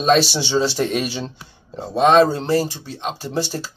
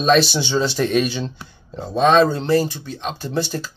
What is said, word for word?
licensed real estate agent. Uh, while I remain to be optimistic